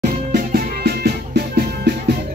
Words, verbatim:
(no speech)